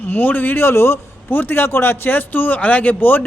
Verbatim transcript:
మూడు వీడియోలు పూర్తిగా కూడా చేస్తూ అలాగే బోర్డు